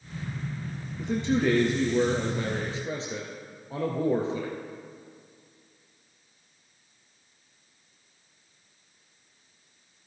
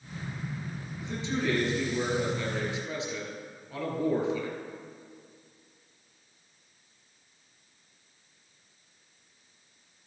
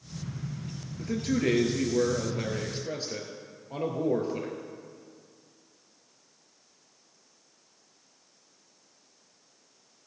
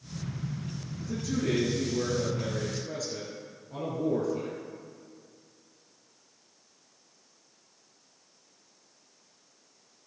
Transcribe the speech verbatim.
Within two days, we were, as Larry expressed it, on a war footing.